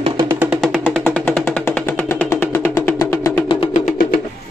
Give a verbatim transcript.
(no speech)